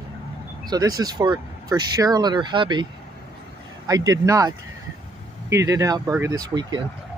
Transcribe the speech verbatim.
So this is for, for Cheryl and her hubby. I did not eat an In-N-Out burger this weekend.